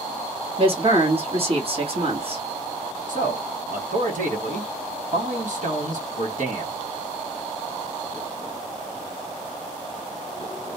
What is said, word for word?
Miss Burns received six months. So, authoritatively, falling stones were damned.